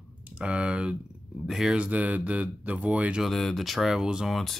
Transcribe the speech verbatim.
Uh, here's the, the, the voyage or the, the travels on